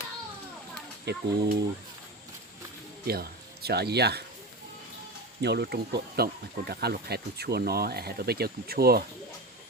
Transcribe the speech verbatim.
cái cú giờ chả gì à nhau luôn trong tổ động cô đã khá lục hai trong chua nó hai đó bây giờ cũng chua